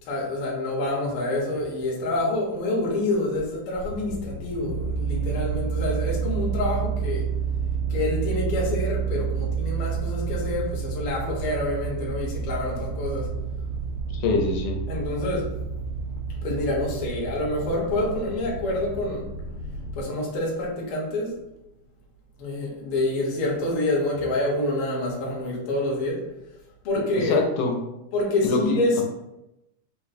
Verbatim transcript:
¿sabes? O sea, no vamos a eso y es trabajo muy aburrido, es, es trabajo administrativo, literalmente. O sea, es como un trabajo que, que él tiene que hacer, pero como tiene más cosas que hacer, pues eso le da flojera, obviamente, ¿no? Y se clava en otras cosas. Sí, sí, sí. Entonces, pues mira, no sé, a lo mejor puedo ponerme de acuerdo con, pues, unos tres practicantes eh, de ir ciertos días, ¿no? Que vaya uno nada más para no ir todos los días. Porque, Exacto. Porque sí es...